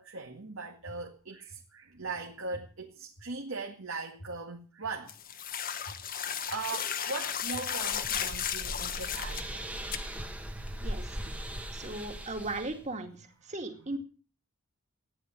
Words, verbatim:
trend, but uh, it's like uh, it's treated like um, one. Uh, what more points you want to emphasize? Yes. So, a valid points. See, in